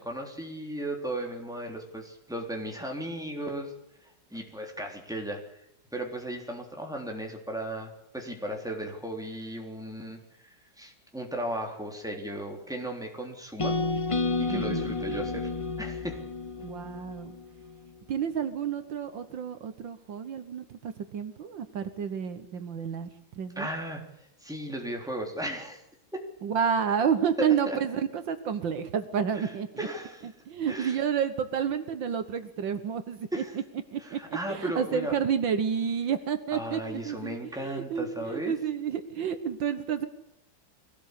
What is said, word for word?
conocido, todos mis modelos pues los ven mis amigos y pues casi que ya. Pero pues ahí estamos trabajando en eso para, pues sí, para hacer del hobby un, un trabajo serio que no me consuma y que lo disfrute yo hacer. Wow. ¿Tienes algún otro, otro, otro hobby, algún otro pasatiempo aparte de, de modelar tres D? Ah, sí, los videojuegos. Wow, no, pues son cosas complejas para mí. Sí, yo era totalmente en el otro extremo, sí. Ah, pero hacer mira, jardinería. Ay, eso me encanta, ¿sabes? Sí. Entonces